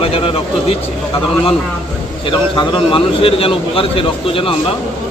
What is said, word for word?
যারা রক্ত দিচ্ছে সাধারণ মানুষ, সেরকম সাধারণ মানুষের যেন উপকারে সেই রক্ত যেন আমরা